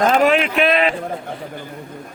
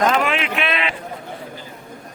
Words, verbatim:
সবাইকে